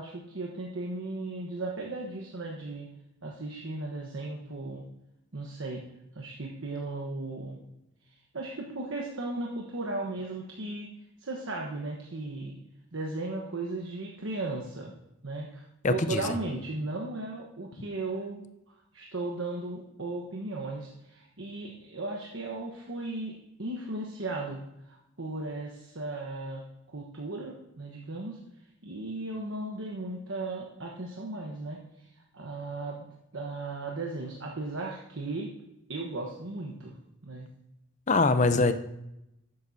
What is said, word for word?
acho que eu tentei me desapegar disso, né, de assistir, né, desenho por, não sei, acho que pelo, acho que por questão, né, cultural mesmo, que você sabe, né, que desenho é coisa de criança, né? É o que dizem. Culturalmente, não é o que eu estou dando opiniões. E eu acho que eu fui influenciado por essa cultura, né, digamos, e eu não dei muita atenção mais, né, a, a desenhos, apesar que eu gosto muito, né? Ah, mas é